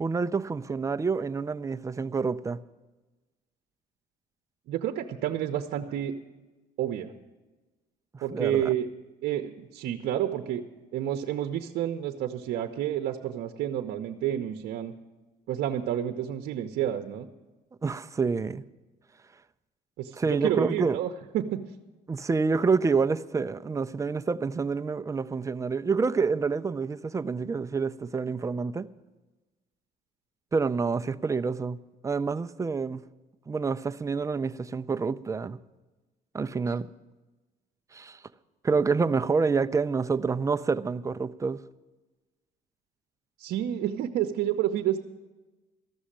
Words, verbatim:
Un alto funcionario en una administración corrupta. Yo creo que aquí también es bastante obvia, De verdad. porque eh, sí, claro, porque hemos, hemos visto en nuestra sociedad que las personas que normalmente denuncian, pues lamentablemente son silenciadas, ¿no? Sí. Pues yo Sí, yo quiero creo vivir, que. ¿no? Sí, yo creo que igual este. No, sí, también estaba pensando en irme con los funcionarios. Yo creo que en realidad cuando dijiste eso pensé que decir este ser informante. Pero no, sí es peligroso. Además, este. Bueno, estás teniendo una administración corrupta al final. Creo que es lo mejor y ya queda en nosotros no ser tan corruptos. Sí, es que yo prefiero, est-